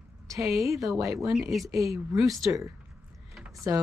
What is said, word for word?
Tay, the white one, is a rooster. So